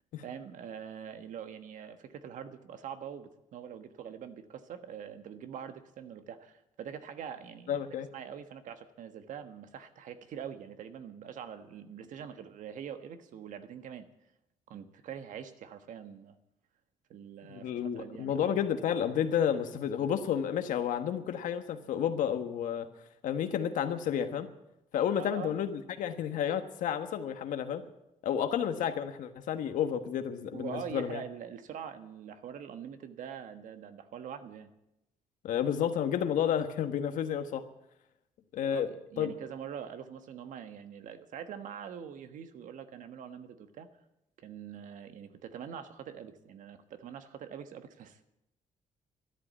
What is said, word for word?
فاهم؟ آه لو يعني فكره الهارد بتبقى صعبه، وبتتناول لو جبته غالبا بيتكسر. آه انت بتجيب بقى هارد اكسترنال وبتاع. فده كانت حاجه يعني فاهمك ركزت ايه. معايا قوي، فانا عشان كنت نزلتها مسحت حاجات كتير قوي، يعني تقريبا ما بقاش على البلاي ستيشن غير هي وايبكس ولعبتين كمان. كنت كاره عيشتي حرفيا في ال- في الفتره دي يعني. الموضوع بجد بتاع الابديت ده مستفز. هو بص، هو ماشي، هو عندهم كل حاجه مثلا في اوروبا او آه، امريكا النت عندهم سريع، فاهم؟ فاول ما اه تعمل اه داونلود للحاجه يعني هيقعد ساعه مثلا ويحملها، فاهم؟ او اقل من ساعه كمان. احنا ساعه دي اوفر بزياده بالز- هو اه بالنسبه لهم يحرق يعني. ال- السرعه، الحوار الانليمتد ده ده ده, ده حوار لوحده يعني. آه، بالظبط. انا بجد الموضوع ده كان بينرفزني قوي بصراحه. اه آه، يعني طيب. كذا مره قالوا في مصر ان هم يعني لا- ساعات لما قعدوا يهيسوا ويقول لك هنعملوا انليمتد وبتاع. كان آه، يعني كنت اتمنى عشان خاطر ابيكس، يعني انا كنت اتمنى عشان خاطر ابيكس وابيكس بس.